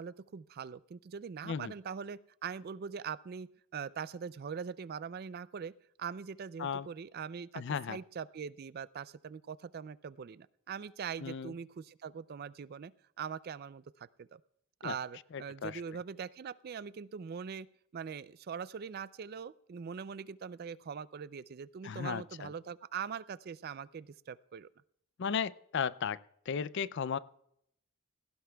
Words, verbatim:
তাহলে তো খুব ভালো। কিন্তু যদি না হু, হু। মানেন তাহলে আমি বলব যে আপনি আ তার সাথে ঝগড়াঝাটি মারামারি না করে আমি যেটা যেহেতু আম করি আমি তাকে হ্যাঁ, হ্যাঁ। সাইড চাপিয়ে দিই বা তার সাথে আমি কথা তেমন একটা বলি না। আমি চাই যে হুম। তুমি খুশি থাকো তোমার জীবনে। আমাকে আমার মতো থাকতে দাও। না, আর আ এটা তো যদি আসলেই। ওইভাবে দেখেন আপনি আমি কিন্তু মনে মানে সরাসরি না চেলেও কিন্তু মনে, মনে কিন্তু আমি তাকে ক্ষমা করে দিয়েছি যে তুমি তোমার মতো আচ্ছা। ভালো থাকো। আমার কাছে এসে আমাকে ডিস্টার্ব কইরো না। মানে আ তাদেরকে ক্ষমা